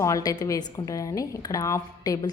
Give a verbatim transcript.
salt అయితే వేసుకుంటానని ఇక్కడ half table